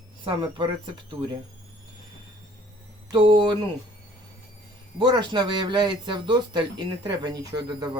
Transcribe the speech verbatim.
саме по рецептурі, то, ну, борошна виявляється вдосталь і не треба нічого додавати.